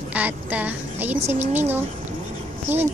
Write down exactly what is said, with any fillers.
At uh, ayun si Mingming, oh. Yun.